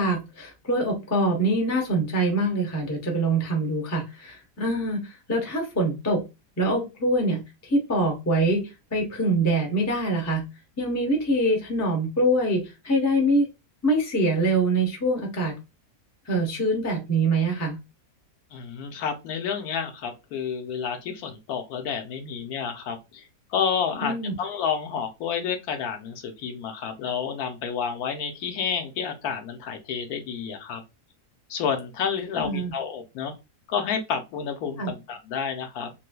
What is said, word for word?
ค่ะกล้วยอบกรอบนี่น่าสนใจมากเลยค่ะเดี๋ยวจะไปลองทำดูค่ะอาแล้วถ้าฝนตกแล้วเอากล้วยเนี่ยที่ปอกไว้ไปผึ่งแดดไม่ได้ล่ะคะยังมีวิธีถนอมกล้วยให้ได้ไม่ไม่เสียเร็วในช่วงอากาศเอ่อชื้นแบบนี้ไหมอะคะอืมครับในเรื่องเนี้ยครับคือเวลาที่ฝนตกแล้วแดดไม่มีเนี่ยครับก็อือาจจะต้องมลองห่อกล้วยด้วยกระดาษหนังสือพิมพ์อะครับแล้วนำไปวางไว้ในที่แห้งที่อากาศมันถ่ายเทได้ดีอะครับส่วนถ้าเรามีเตาค่ะอบเนาะก็ให้ปรับอุณหภูมิค่ะต่ำๆได้นะครับ